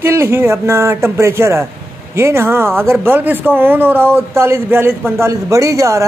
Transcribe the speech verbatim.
किल ही अपना टेम्परेचर है ये। हाँ, अगर बल्ब इसका ऑन हो रहा हो चालीस बयालीस पैंतालीस बढ़ी जा रहा है